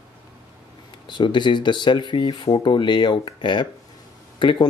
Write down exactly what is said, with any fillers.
So this is the selfie photo layout app. Click on